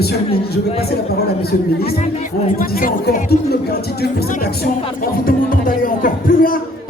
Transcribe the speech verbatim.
Monsieur le ministre, je vais passer la parole à Monsieur le ministre en vous disant encore toute notre gratitude pour cette action, en vous demandant d'aller encore plus loin.